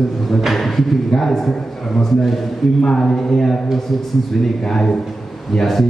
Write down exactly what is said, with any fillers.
Khiphe ngale sikhathi masinayo imali eya yosizwe negayo yase